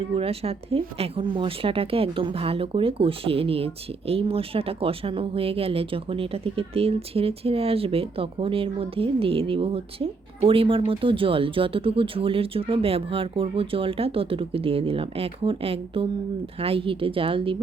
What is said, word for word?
গুঁড়ার সাথে এখন মশলাটাকে একদম ভালো করে কষিয়ে নিয়েছি। এই মশলাটা কষানো হয়ে গেলে যখন এটা থেকে তেল ছেড়ে ছেড়ে আসবে তখন এর মধ্যে দিয়ে দিব হচ্ছে পরিমাণ মতো জল। যতটুকু ঝোলের জন্য ব্যবহার করব জলটা ততটুকু দিয়ে দিলাম। এখন একদম হাই হিটে জাল দিব।